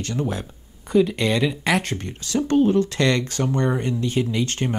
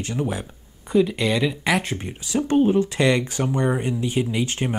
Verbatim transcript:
in the web could add an attribute, a simple little tag somewhere in the hidden H T M L